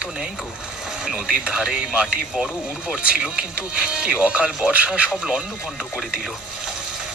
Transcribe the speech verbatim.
তো নেই গো। নদীর ধারে এই মাটি বড় উর্বর ছিল, কিন্তু এই অকাল বর্ষা সব লণ্ডভণ্ড করে দিল।